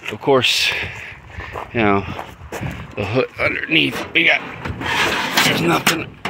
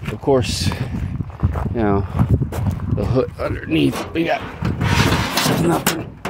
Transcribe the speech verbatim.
Of course, you know, the hood underneath, we got, there's nothing